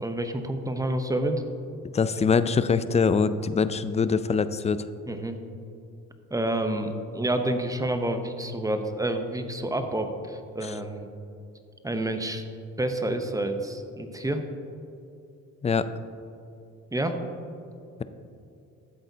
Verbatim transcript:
Und welchen Punkt nochmal hast du erwähnt? Dass die Menschenrechte und die Menschenwürde verletzt wird. Mhm. Ähm, ja, denke ich schon, aber wiegst du grad, äh, wiegst du ab, ob ähm, ein Mensch besser ist als ein Tier? Ja. Ja?